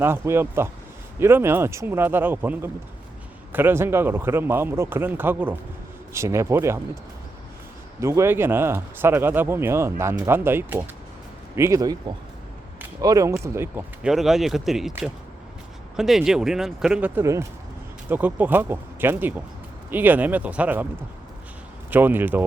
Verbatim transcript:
나 후회 없다 이러면 충분하다라고 보는 겁니다. 그런 생각으로, 그런 마음으로, 그런 각오로 지내보려 합니다. 누구에게나 살아가다 보면 난간도 있고 위기도 있고 어려운 것들도 있고 여러 가지의 것들이 있죠. 근데 이제 우리는 그런 것들을 또 극복하고 견디고 이겨내며 또 살아갑니다. 좋은 일도